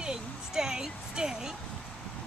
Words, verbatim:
Stay, stay.